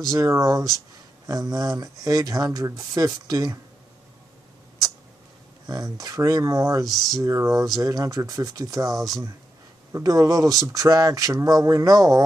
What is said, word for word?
zeros, and then eight hundred fifty, and three more zeros, eight hundred fifty thousand. We'll do a little subtraction. Well, we know